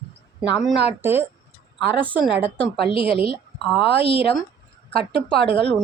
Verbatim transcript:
நம் நாட்டு அரசு நடத்தும் பள்ளிகளில் ஆயிரம் கட்டுப்பாடுகள் உண்டு.